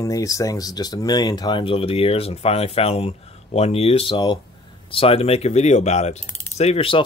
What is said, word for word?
these things just a million times over the years and finally found one used, so decided to make a video about it. Save yourself